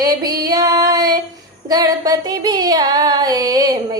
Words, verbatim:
भी आए, गणपति भी आए।